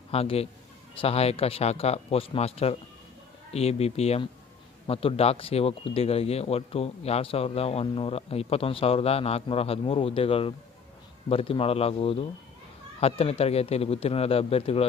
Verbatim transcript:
ಹಾಗೆ ಸಹಾಯಕ ಶಾಖಾ post master, A B P M ಮತ್ತು ಡಾಕ್ ಸೇವಕ್ ಹುದ್ದೆಗಳಿಗೆ ಒಟ್ಟು ಎರಡು ಸಾವಿರದ ಒಂದುನೂರ ಇಪ್ಪತ್ತೊಂದು ಸಾವಿರದ ನಾಲ್ಕುನೂರ ಹದಿಮೂರು ಹುದ್ದೆಗಳು ಭರ್ತಿ ಮಾಡಲಾಗುವುದು. ಹತ್ತನೇ ತರಗತಿಯಲ್ಲಿ ಉತ್ತೀರ್ಣರಾದ ಅಭ್ಯರ್ಥಿಗಳು